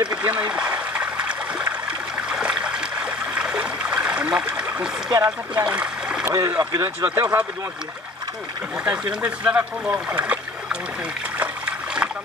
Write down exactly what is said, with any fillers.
Pequena aí. É uma considerada essa piranha. Olha, a piranha tirou até o rabo de um aqui. Ela tá tirando, ele vai com logo, cara.